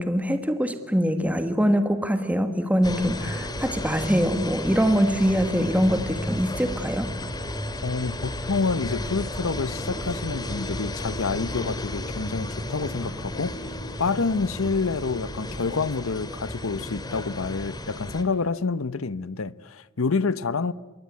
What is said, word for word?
좀 해주고 싶은 얘기, 아 이거는 꼭 하세요, 이거는 좀 하지 마세요, 뭐 이런 건 주의하세요, 이런 것들이 좀 있을까요? 어, 보통은 이제 푸드트럭을 시작하시는 분들이 자기 아이디어가 되게 굉장히 좋다고 생각하고 빠른 시일 내로 약간 결과물을 가지고 올 수 있다고 말, 약간 생각을 하시는 분들이 있는데 요리를 잘하는